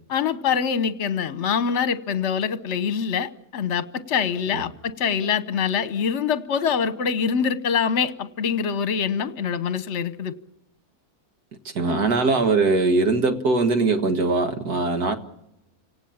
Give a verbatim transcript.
ஆனா பாருங்க, இன்னைக்கு அந்த மாமனார் இப்ப இந்த உலகத்துல இல்ல. அந்த அப்பச்சா இல்ல. அப்பச்சா இல்லாதனால, இருந்தபோது அவர் கூட இருந்திருக்கலாமே! அப்படிங்கிற ஒரு எண்ணம் என்னோட மனசுல இருக்குது. நிச்சயமா. ஆனாலும் அவரு இருந்தப்போ வந்து நீங்க கொஞ்சம் வ வ நாட்